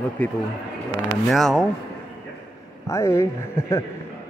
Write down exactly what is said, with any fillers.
Look, people, uh, now, hi.